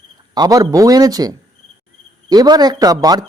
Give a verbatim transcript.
আবার বউ এনেছে। এবার একটা বাড়তি